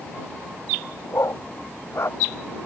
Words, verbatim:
(no speech)